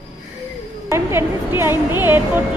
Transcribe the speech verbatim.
time ten fifty అయింది airport